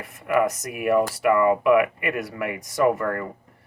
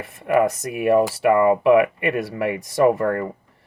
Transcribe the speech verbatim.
uh, C E O style, but it is made so very